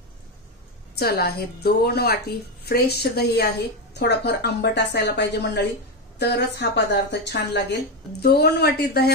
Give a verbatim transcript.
चला, हे दोन वाटी फ्रेश दही आहे. थोडाफार आंबट असायला पाहिजे मंडळी, तरच हा पदार्थ छान लागेल. दोन वाटी दही